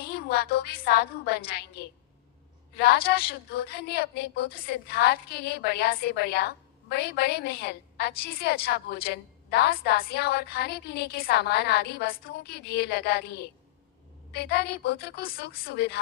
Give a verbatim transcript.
नहीं हुआ तो वे साधु बन जाएंगे। राजा शुद्धोधन ने अपने पुत्र सिद्धार्थ के लिए बढ़िया से बढ़िया, बड़े बड़े महल, अच्छे से अच्छा भोजन, दास दासियां और खाने पीने के सामान आदि वस्तुओं के ढेर लगा दिए। पिता ने पुत्र को सुख सुविधा